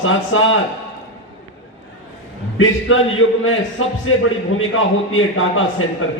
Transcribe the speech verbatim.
साथ साथ डिजिटल युग में सबसे बड़ी भूमिका होती है डाटा सेंटर की।